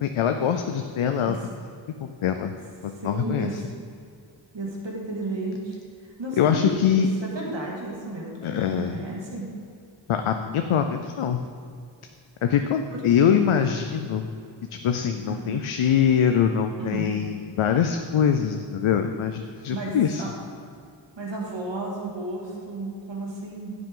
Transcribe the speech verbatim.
Sim, ela gosta de telas. Que cor telas? Você não reconhece. E é super inteligente. Não Eu acho sei que, se é verdade isso mesmo que ela não eh, reconhece. a a minha pelo menos não. É o que que acon Porque eu imagino que, tipo assim, não tem cheiro, não Uhum. tem várias coisas, entendeu? Eu imagino que tipo Mas isso. a mas a voz, o rosto, como assim?